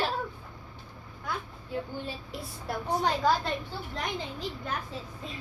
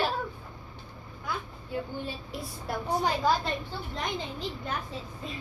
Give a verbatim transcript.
Huh? Your bullet is downstairs. Oh my god, I'm so blind. I need glasses.